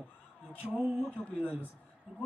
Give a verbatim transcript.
基本の曲になります。